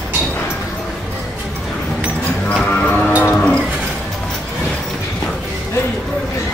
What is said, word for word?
(no speech)